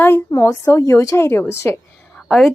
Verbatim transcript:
મહોત્સવ યોજાઈ રહ્યો છે।